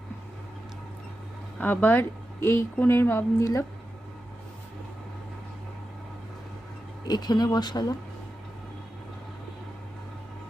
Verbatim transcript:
আবার এই কোণের মাপ নিলাম, এখানে বসালাম,